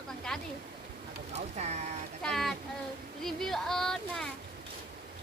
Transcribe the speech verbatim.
Bằng cá gì? Bằng cẩu trà. Trà, ừ, reviewer nè.